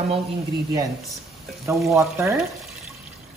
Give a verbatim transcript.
Among ingredients, the water,